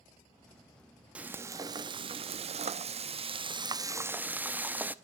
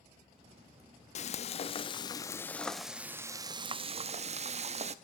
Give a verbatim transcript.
(no speech)